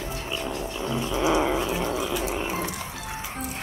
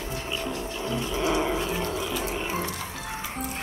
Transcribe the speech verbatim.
(no speech)